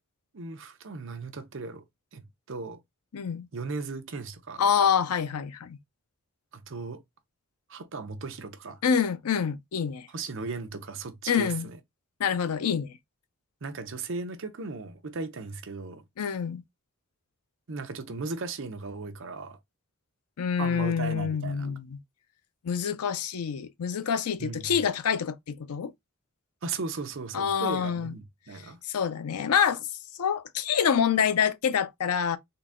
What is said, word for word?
うん、普段何歌ってるやろ。えっと、うん。米津玄師とか、ああ、はいはいはい。あと、畑基博とか、うん、うん、いいね。星野源とかそっち系っうん。すね。なるほど、いいね。なんか女性の曲も歌いたいんですけど、うん。なんかちょっと難しいのが多いから、うあんま歌えないみたいな。ーん。難しい。難しいって言うと、キーうん。が高いとかっていうこと？あ、そうそうそうそう。声が、うん、ああー、みたいな。そうだね。まあ、そう、キーの問題だけだったら、